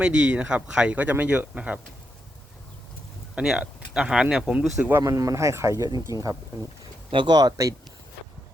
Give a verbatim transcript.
ไม่ดีนะครับไข่ก็จะไม่เยอะนะครับอันนี้อาหารเนี่ยผมรู้สึกว่ามันมันให้ไข่เยอะจริงๆครับอันนี้แล้วก็ติด